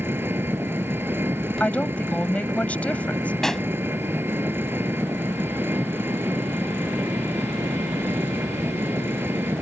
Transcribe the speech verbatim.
I don't think it will make much difference.